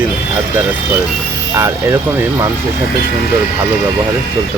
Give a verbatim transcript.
হাত দ্বারাজ করেন আর এরকমই মানুষের সাথে সুন্দর ভালো ব্যবহারে চলতে